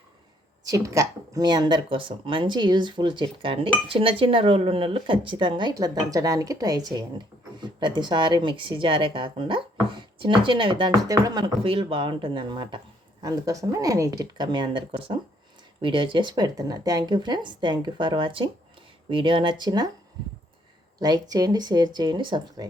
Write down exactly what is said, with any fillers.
చిట్కా మీ అందరి కోసం మంచి యూజ్ఫుల్ చిట్కా అండి. చిన్న చిన్న రోళ్ళు ఉన్నోళ్ళు ఖచ్చితంగా ఇట్లా దంచడానికి ట్రై చేయండి. ప్రతిసారి మిక్సీ జారే కాకుండా చిన్న చిన్నవి దంచితే కూడా మనకు ఫీల్ బాగుంటుంది అనమాట. అందుకోసమే నేను ఈ చిట్కా మీ అందరి కోసం వీడియో చేసి పెడుతున్నా. Thank you friends, thank you for watching. Video నచ్చినా లైక్ చేయండి, షేర్ చేయండి, సబ్స్క్రైబ్.